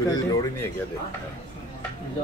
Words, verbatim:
ਲੋੜ ਹੀ ਨਹੀਂ ਹੈ ਕਿਤੇ।